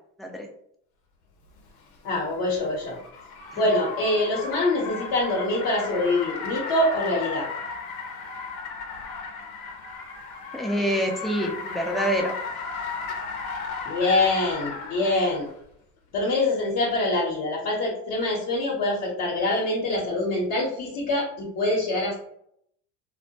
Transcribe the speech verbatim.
Andrés. Ah, voy yo, voy yo. Bueno, eh, los humanos necesitan dormir para sobrevivir. ¿Mito o realidad? Eh, sí, verdadero. Bien, bien. Dormir es esencial para la vida. La falta extrema de sueño puede afectar gravemente la salud mental, física y puede llegar a